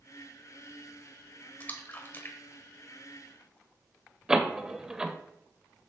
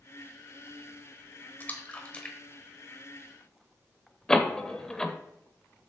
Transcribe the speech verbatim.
(no speech)